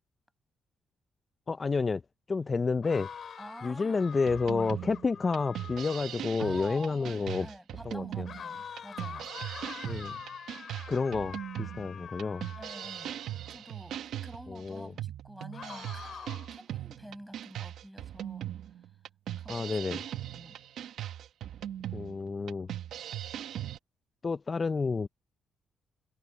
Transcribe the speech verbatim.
어, 아니요, 아니요. 좀 됐는데, 아. 뉴질랜드에서 캠핑카 빌려가지고 어, 여행하는 거 네네네. 봤던 것 봤던 것 같아요. 같아요. 맞아요. 음, 그런 거 비슷한 거죠. 네네. 저도 그런 거 오, 타고 싶고 아니면 큰 캠핑밴 같은 거 빌려서 아, 가보고 네네. 싶고. 음, 또 다른